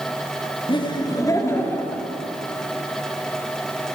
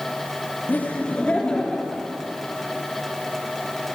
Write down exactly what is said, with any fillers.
(no speech)